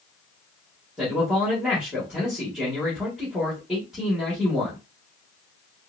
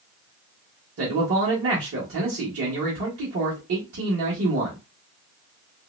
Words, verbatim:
Said to have fallen at Nashville, Tennessee, January twenty-fourth, eighteen ninety-one.